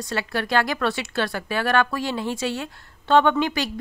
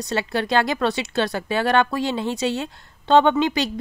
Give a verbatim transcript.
Select करके आगे proceed कर सकते हैं। अगर आपको ये नहीं चाहिए तो आप अपनी पिक